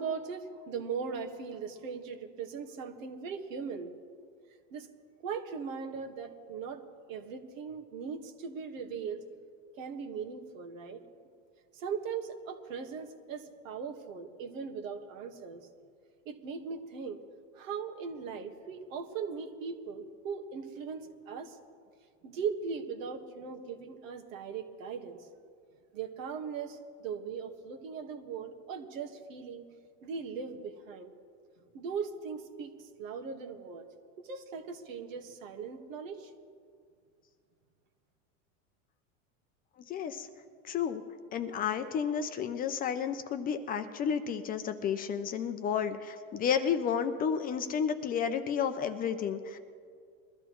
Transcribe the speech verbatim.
About it, the more I feel the stranger represents something very human. This quiet reminder that not everything needs to be revealed can be meaningful, right? Sometimes a presence is powerful even without answers. It made me think how in life we often meet people who influence us deeply without you know giving us direct guidance. Their calmness, the way of looking at the world, or just feeling they leave behind. Those things speak louder than words, just like a stranger's silent knowledge. Yes, true. And I think the stranger's silence could be actually teach us the patience in world where we want to instant the clarity of everything.